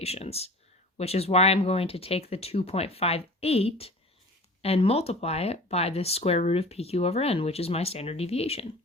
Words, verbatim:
which is why I'm going to take the two point five eight and multiply it by the square root of P Q over N, which is my standard deviation.